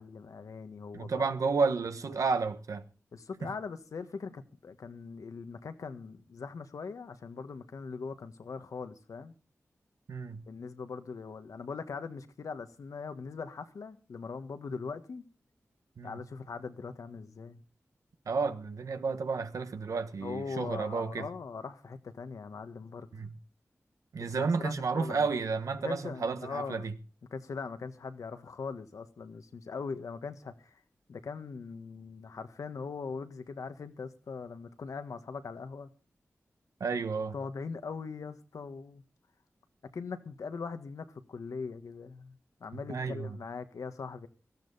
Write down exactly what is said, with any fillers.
معلم اغاني هو وطبعا طول. جوه الصوت اعلى وبتاع. الصوت اعلى، بس هي الفكره كانت كان المكان كان زحمه شويه، عشان برضو المكان اللي جوه كان صغير خالص، فاهم؟ امم. بالنسبه برضو اللي هو انا بقول لك العدد مش كتير على اساس ان هي بالنسبه للحفله لمروان بابلو دلوقتي. تعال شوف العدد دلوقتي عامل ازاي. اه الدنيا بقى طبعا اختلفت دلوقتي، هو شهرة بقى وكده. اه راح في حته تانية يا معلم برضو. مم. من بس زمان ما الناس كانش راحت معروف له. قوي لما ما انت كانش مثلا حضرت الحفلة اه دي. ما كانش لا ما كانش حد يعرفه خالص اصلا، مش مش قوي، لا ما كانش ح- ده كان حرفيا هو ويجز كده، عارف انت يا اسطى لما تكون قاعد مع اصحابك على القهوه ايوه. متواضعين قوي يا اسطى و... اكنك بتقابل واحد زميلك في الكليه كده، عمال يتكلم ايوه. معاك ايه يا صاحبي.